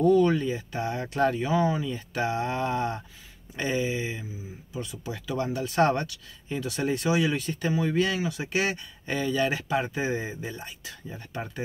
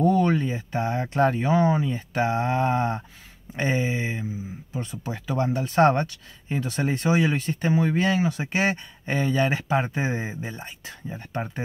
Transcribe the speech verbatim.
y está Clarion y está eh, por supuesto Vandal Savage, y entonces le dice, oye, lo hiciste muy bien, no sé qué, eh, ya eres parte de, de Light, ya eres parte